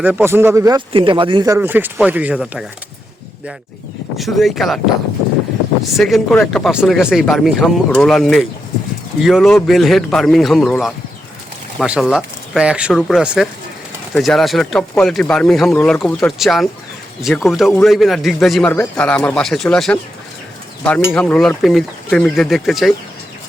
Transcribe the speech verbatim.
তাদের পছন্দ হবে ব্যাস তিনটা মাদি নিতে পারবেন ফিক্সড পঁয়ত্রিশ হাজার টাকা। দেখেন শুধু এই কালারটা সেকেন্ড করে একটা পার্সনের কাছে এই বার্মিংহাম রোলার নেই, ইয়েলো বেলহেড বার্মিংহাম রোলার মাশাল্লাহ প্রায় একশোর উপরে আছে। তো যারা আসলে টপ কোয়ালিটি বার্মিংহাম রোলার কবুতর চান, যে কবুতর উড়াইবে না ডিগবাজি মারবে, তারা আমার বাসায় চলে আসেন। বার্মিংহাম রোলার প্রেমিক প্রেমিকদের দেখতে চাই।